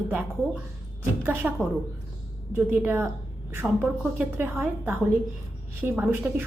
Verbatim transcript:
দেখো, জিজ্ঞাসা করো। যদি এটা সম্পর্ক ক্ষেত্রে হয় তাহলে সেই মানুষটাকে